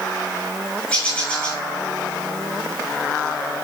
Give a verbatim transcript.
(no speech)